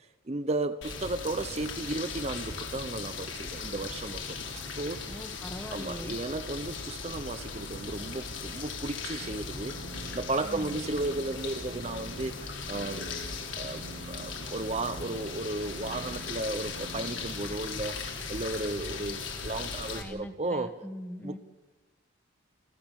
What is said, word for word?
இந்த புத்தகத்தோட சேர்த்து இருபத்தி நான்கு புத்தகங்கள் நான் படிச்சிருக்கேன் இந்த வருஷம் மட்டும். ஸோ ஓ! ஆமா. பரவாயில்லையே! எனக்கு வந்து புஸ்தகம் வாசிக்கிறது வந்து ரொம்ப ரொம்ப புடிச்சு செய்றது. இந்த பழக்கம் வந்து சிறு வயதிலிருந்தே இருக்குது. நான் வந்து அ அ அ ஒரு வா ஒரு ஒரு வாகனத்தில ஒரு ப பயணிக்கும்போதோ, இல்ல இல்ல ஒரு ஒரு லாங் டிராவல் போறப்போ பயணத்துல. ம், ம். புக்